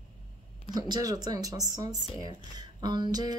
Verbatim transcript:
Déjà, j'entends une chanson, c'est Angel.